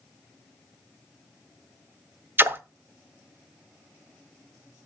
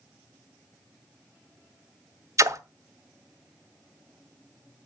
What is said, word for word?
(no speech)